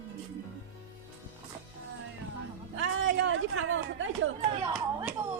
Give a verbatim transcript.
哎呀，你看我很感动。哎呀，那个。